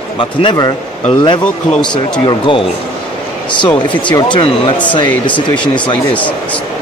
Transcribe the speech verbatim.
but never a level closer to your goal. So if it's your turn, let's say the situation is like this.